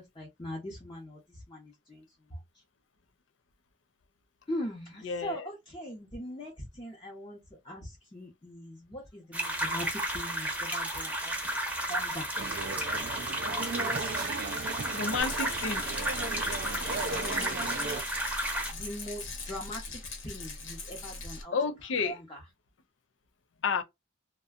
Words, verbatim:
just like, nah, this woman or this man is doing too much. Hmm. Yeah. So, okay, the next thing I want to ask you is what is the most dramatic thing you've ever done? Done Romantic thing. The most dramatic thing you've ever done out of Okay. anger. Ah,